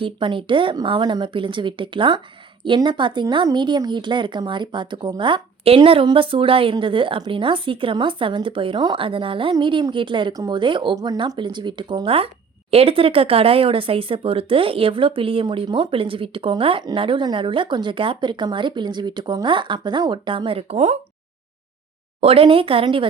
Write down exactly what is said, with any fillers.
Heat பண்ணிவிட்டு மாவை நம்ம பிழிஞ்சு விட்டுக்கலாம். எண்ணெய் பார்த்திங்கன்னா மீடியம் ஹீட்டில் இருக்க மாதிரி பார்த்துக்கோங்க. எண்ணெய் ரொம்ப சூடாக இருந்தது அப்படின்னா சீக்கிரமாக செவந்து போயிடும். அதனால் மீடியம் ஹீட்டில் இருக்கும்போதே ஒவ்வொன்றா பிழிஞ்சு விட்டுக்கோங்க. எடுத்திருக்க கடாயோட சைஸை பொறுத்து எவ்வளோ பிழிய முடியுமோ பிழிஞ்சு விட்டுக்கோங்க. நடுவில் நடுவில் கொஞ்சம் கேப் இருக்க மாதிரி பிழிஞ்சு விட்டுக்கோங்க. அப்போ தான் ஒட்டாமல் இருக்கும். உடனே கரண்டி